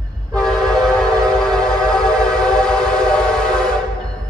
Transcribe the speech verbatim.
(no speech)